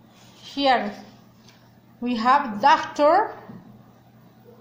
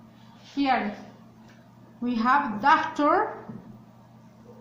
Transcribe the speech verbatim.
Here we have doctor,